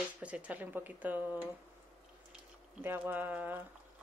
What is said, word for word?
pues echarle un poquito de agua